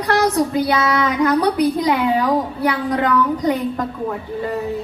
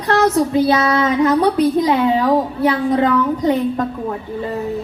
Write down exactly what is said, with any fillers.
ข้าวสุปริยานะคะเมื่อปีที่แล้วยังร้องเพลงประกวดอยู่เลย